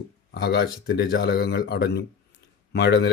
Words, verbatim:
ആകാശത്തിൻ്റെ ജാലകങ്ങൾ അടഞ്ഞു. മഴ